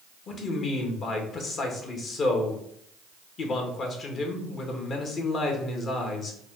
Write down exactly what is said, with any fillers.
What do you mean by precisely so? Ivan questioned him, with a menacing light in his eyes.